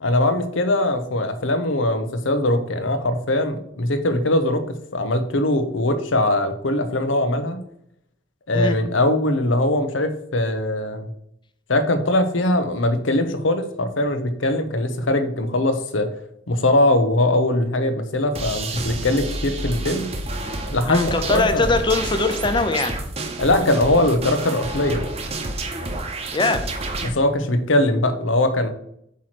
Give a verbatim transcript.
انا بعمل كده في افلام ومسلسلات ذا روك. يعني انا حرفيا مسكت قبل كده ذا روك، عملت له واتش على كل الافلام اللي هو عملها. آه، من اول اللي هو مش عارف آه، مش عارف كان طالع فيها ما بيتكلمش خالص، حرفيا مش بيتكلم، كان لسه خارج مخلص آه، مصارعة وهو اول حاجة يمثلها، فمش بيتكلم كتير في الفيلم لحد كان طالع تقدر تقول في دور ثانوي يعني. لا كان هو الكاركتر الأصلية، يا بس هو كانش بيتكلم بقى، اللي هو كان